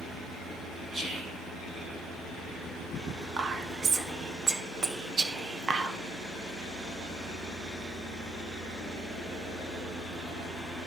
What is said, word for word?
You are listening to D J Out.